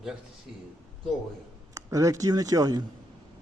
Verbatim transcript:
Реактивні тяги. Реактивні тяги.